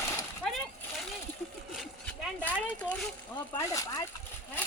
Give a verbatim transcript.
પડે પડી જાન ડાળે તોડું ઓ પાડે પાડ હે